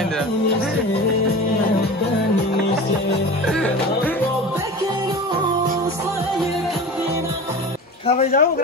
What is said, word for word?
भाई जाओ।